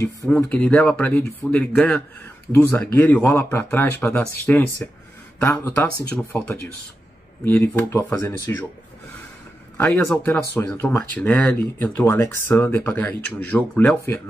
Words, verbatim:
de fundo, que ele leva para a linha de fundo, ele ganha do zagueiro e rola para trás para dar assistência. Tá? Eu tava sentindo falta disso. E ele voltou a fazer nesse jogo. Aí as alterações. Entrou o Martinelli, entrou o Alexander para ganhar ritmo de jogo, o Léo Fernandes.